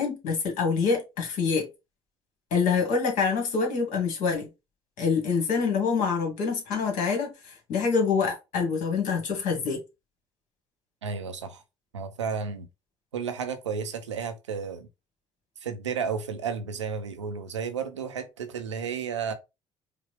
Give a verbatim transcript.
بس الأولياء أخفياء. اللي هيقولك على نفسه ولي يبقى مش ولي. الإنسان اللي هو مع ربنا سبحانه وتعالى دي حاجة جوه قلبه. طب انت هتشوفها ازاي؟ ايوه صح، هو فعلا كل حاجة كويسة تلاقيها بت... في الدرة او في القلب زي ما بيقولوا، زي برضو حتة اللي هي